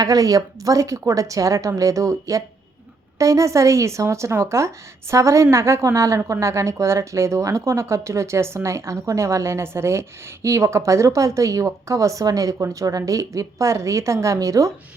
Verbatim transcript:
నగలు ఎవ్వరికి కూడా చేరటం లేదు. ఎట్టయినా సరే ఈ సంవత్సరం ఒక సవరైన నగ కొనాలనుకున్నా కానీ కుదరట్లేదు, అనుకున్న ఖర్చులు చేస్తున్నాయి అనుకునే వాళ్ళైనా సరే ఈ ఒక పది రూపాయలతో ఈ ఒక్క వస్తువు అనేది కొని చూడండి. విపరీతంగా మీరు